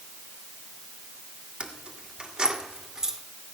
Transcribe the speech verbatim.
(no speech)